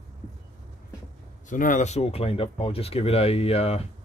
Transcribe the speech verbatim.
So now that's all cleaned up, I'll just give it a uh,